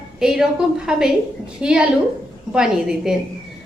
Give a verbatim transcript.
এই রকম ভাবে ঘি আলু বানিয়ে দিতেন।